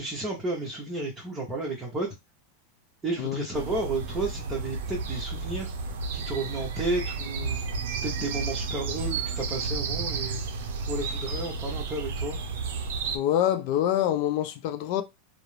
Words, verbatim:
réfléchissais un peu à mes souvenirs et tout, j'en parlais avec un pote. Et je voudrais savoir, euh, toi, si t'avais peut-être des souvenirs qui te revenaient en tête, ou peut-être des moments super drôles que t'as passés avant, et voilà, je voudrais en parler un peu avec toi. Ouais, bah ouais, un moment super drôle.